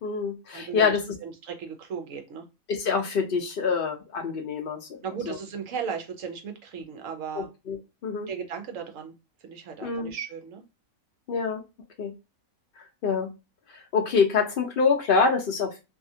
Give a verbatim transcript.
Mhm. Weil du Ja, dann das nicht ist ins dreckige Klo geht, ne? ist ja auch für dich, äh, angenehmer so Na gut, das so. ist im Keller, ich würde es ja nicht mitkriegen, aber Okay. Mhm. der Gedanke da dran finde ich halt einfach nicht Mhm. schön, ne? Ja, okay. Ja. Okay, Katzenklo, klar, das ist auf